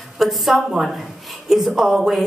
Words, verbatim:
but someone is always